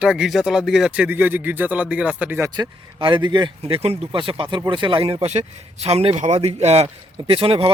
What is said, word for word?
রোডটা গির্জাতলার দিকে যাচ্ছে, এদিকে ওই যে গির্জাতলার দিকে রাস্তাটি যাচ্ছে। আর এদিকে দেখুন দুপাশে পাথর পড়েছে লাইনের পাশে, সামনে ভাবা দিক পেছনে ভাবা